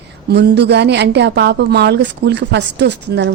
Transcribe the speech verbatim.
ముందుగానే, అంటే ఆ పాప మామూలుగా స్కూల్కి ఫస్ట్ వస్తుంది